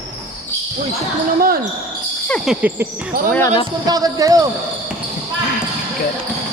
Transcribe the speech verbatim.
Uy, shoot mo naman! Parang nakascore ka agad kayo!